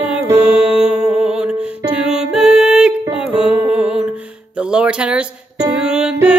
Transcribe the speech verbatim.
our own, to make our own. The lower tenors, to make